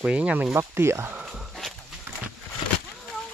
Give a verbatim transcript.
Quế nhà mình bóc tỉa.